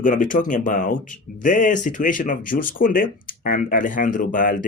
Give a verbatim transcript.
We're going to be talking about the situation of Jules Kounde and Alejandro Balde.